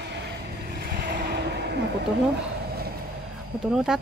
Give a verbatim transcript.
Aku turun, aku turun tat.